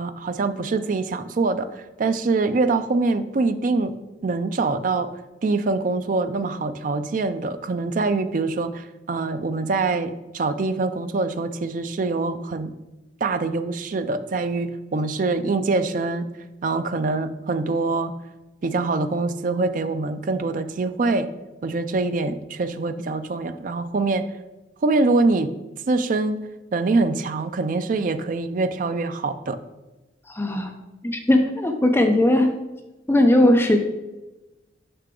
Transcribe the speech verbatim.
呃，好像不是自己想做的，但是越到后面不一定能找到第一份工作那么好条件的，可能在于比如说，呃，我们在找第一份工作的时候，其实是有很大的优势的，在于我们是应届生，然后可能很多比较好的公司会给我们更多的机会，我觉得这一点确实会比较重要。然后后面后面如果你自身能力很强，肯定是也可以越跳越好的。啊，我感觉，我感觉我是